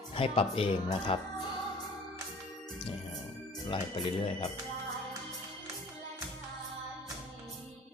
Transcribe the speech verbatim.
ให้ปรับเองนะครับไล่ไปเรื่อยๆครับ